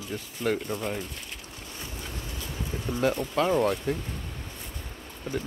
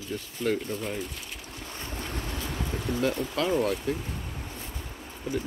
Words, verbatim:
just floating around. It's a metal barrel, I think. But it